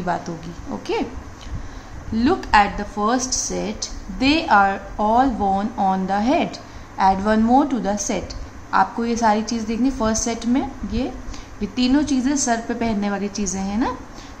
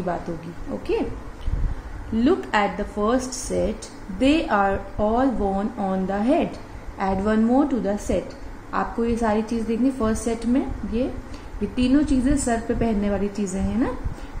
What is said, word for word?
बात होगी. Okay, look at the first set, they are all worn on the head. Add one more to the set. आपको ये सारी चीज़ देखनी first set में. ये ये तीनों चीज़ें सर पे पहनने वाली चीज़ें हैं ना.